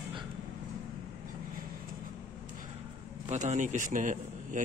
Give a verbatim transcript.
पता नहीं किसने